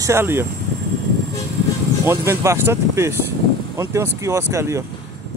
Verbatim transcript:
É ali, ó, onde vende bastante peixe, onde tem uns quiosques ali, ó.